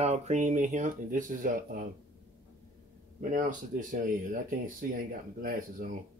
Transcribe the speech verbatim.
cream in here, and this is a, a what else is this in here? I can't see. I ain't got my glasses on.